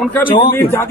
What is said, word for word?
उनका भी